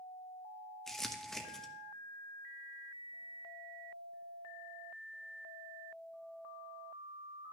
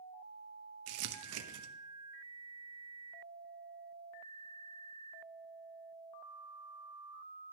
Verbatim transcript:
(no speech)